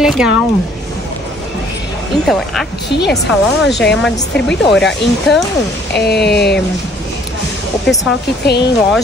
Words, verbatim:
Legal. Então, aqui essa loja é uma distribuidora. Então, é, o pessoal que tem loja